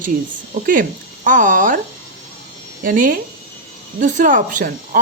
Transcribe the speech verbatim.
चीज़, okay. और यानी दूसरा ऑप्शन